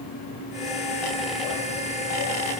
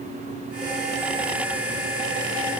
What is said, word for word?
(no speech)